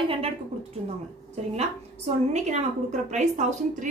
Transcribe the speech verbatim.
ஹண்ட்ரட்க்கு கொடுத்துட்டு இருந்தாங்க சரிங்களா. ஸோ இன்னைக்கு நம்ம கொடுக்குற ப்ரைஸ் தௌசண்ட் த்ரீ